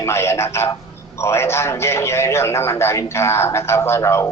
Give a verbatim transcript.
ใหม่นะครับขอให้ท่านแยกแยะเรื่องน้ำมันดาวินคานะครับว่าเรา